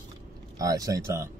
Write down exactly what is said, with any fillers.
All right, same time.